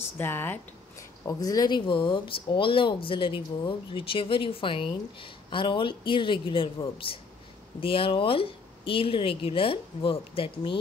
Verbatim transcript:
that auxiliary verbs, all the auxiliary verbs, whichever you find, are all irregular verbs. They are all irregular verbs. That means